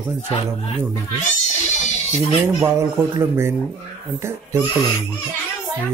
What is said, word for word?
చాలామంది ఉన్నారు. ఇది మెయిన్ బాగల్కోట్లో మెయిన్ అంటే టెంపుల్ అనమాట.